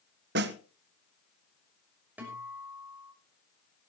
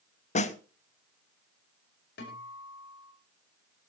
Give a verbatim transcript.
(no speech)